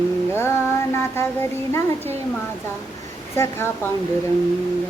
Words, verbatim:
नाथा घरी नाचे माझा सखा पांडुरंग.